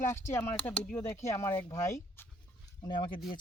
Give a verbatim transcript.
লাস্টে আমার একটা ভিডিও দেখে আমার এক ভাই উনি আমাকে দিয়েছে